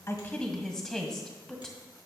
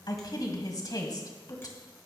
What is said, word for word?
I pitied his taste, but